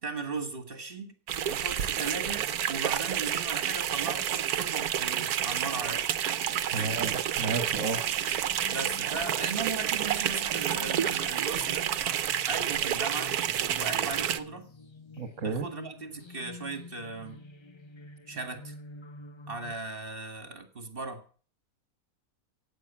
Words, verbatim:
تعمل رز وتحشيه وتحط في التلاجة وبعدين يومين ولا حاجة تطلعه تطبخ على النار عادي. ماشي اه. بس فإنما أكيد الرز ده قلب في الجامعة وقلب عليه الخضرة. اوكي. الخضرة بقى تمسك شوية شبت على كزبرة